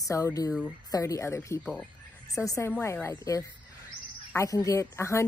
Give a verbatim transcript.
so do thirty other people. So same way, like if I can get a hundred